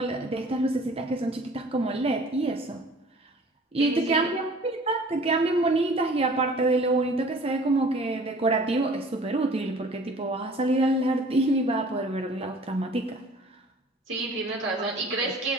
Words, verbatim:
de estas lucecitas que son chiquitas como L E D y eso. Y te Sí, quedan bien sí. bonitas, te quedan bien bonitas y aparte de lo bonito que se ve como que decorativo, es súper útil porque tipo vas a salir al jardín y vas a poder ver las otras maticas. Sí, tienes razón. ¿Y crees que